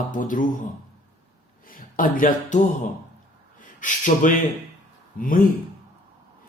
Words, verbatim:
а по-друге, а для того, щоби ми